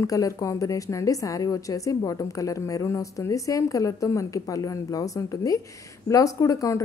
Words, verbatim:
Colour combination అండి. శారీ వచ్చేసి bottom colour maroon వస్తుంది. సేమ్ కలర్తో మనకి పళ్ళు అండ్ బ్లౌజ్ ఉంటుంది. బ్లౌజ్ కూడా కౌంటర్